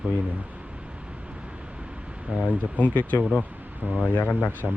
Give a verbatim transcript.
보이네요. 아, 이제 본격적으로 어, 야간 낚시 한번